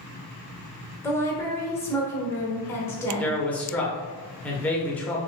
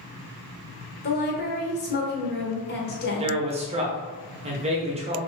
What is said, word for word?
The library, smoking room, and den. Darrow was struck and vaguely troubled.